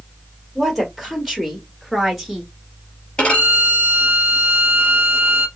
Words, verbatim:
"What a country!" cried he.